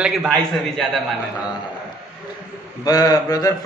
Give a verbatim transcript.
लेकिन भाई से भी ज्यादा माने। हाँ ब्रदर